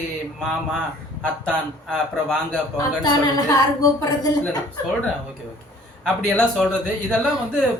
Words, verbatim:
மாமா அத்தான் அப்புறம் வாங்க போங்கன்னு சொல்றேன். ஓகே ஓகே அப்படியெல்லாம் சொல்றது இதெல்லாம் வந்து